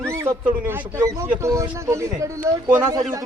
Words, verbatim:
चढून येऊ शकतो येतो बी नाही कोणासाठी